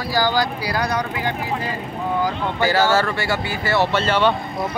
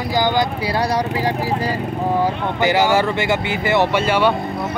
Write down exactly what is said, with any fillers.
जावा तेरह हजार रुपये का पीस है और तेरह हजार रुपये का पीस है ओपल जावा।